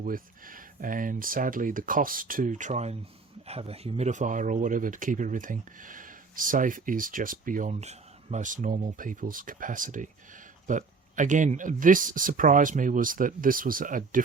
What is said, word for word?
with, and sadly the cost to try and have a humidifier or whatever to keep everything safe is just beyond most normal people's capacity. But again, this surprised me, was that this was a